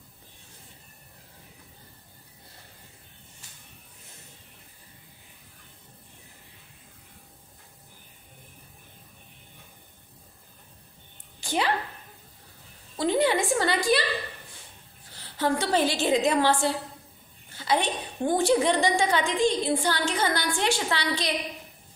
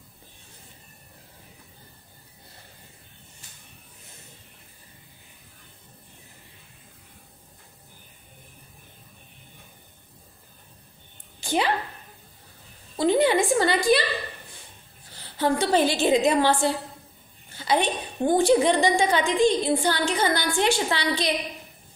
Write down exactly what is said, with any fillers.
क्या? उन्होंने आने से मना किया? हम तो पहले कह रहे थे अम्मा से। अरे मुझे गर्दन तक आती थी, इंसान के खानदान से है शैतान के।